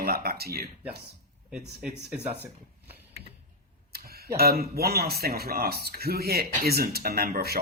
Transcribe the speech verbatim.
that back to you. Yes, it's it's it's that simple. Yeah. Um, one last thing I was going to ask: who here isn't a member of Shopify?